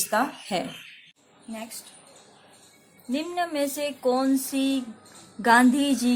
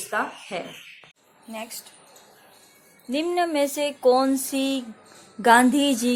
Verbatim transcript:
है। नेक्स्ट, निम्न में से कौन सी गांधी जी